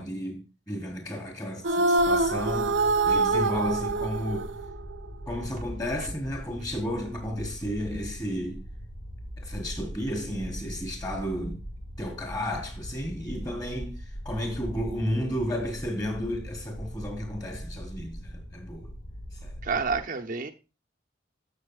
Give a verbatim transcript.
ali vivendo aquela, aquela situação, a gente desenrola assim como, como isso acontece, né? Como chegou a acontecer esse, essa distopia, assim, esse, esse estado teocrático, assim, e também como é que o, o mundo vai percebendo essa confusão que acontece nos Estados Unidos, né? É boa, sério. Caraca, bem,